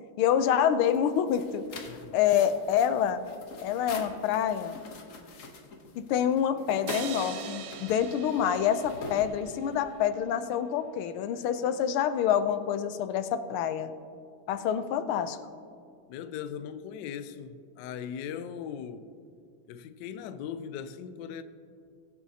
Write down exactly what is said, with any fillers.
E eu já andei muito. É, ela, ela é uma praia que tem uma pedra enorme dentro do mar. E essa pedra, em cima da pedra, nasceu um coqueiro. Eu não sei se você já viu alguma coisa sobre essa praia. Passou no Fantástico. Meu Deus, eu não conheço. Aí eu, eu fiquei na dúvida, assim, por